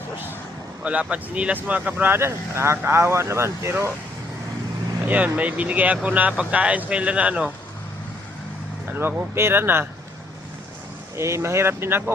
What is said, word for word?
Wala pa sinilas mga kabrother. Nakakaawa naman. Pero, ayun, may binigay ako na pagkain sa kanila na ano. Ano akong pera na. Eh, mahirap din ako.